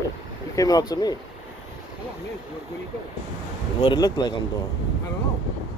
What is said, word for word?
You came out to me. What it looked like I'm doing. I don't know.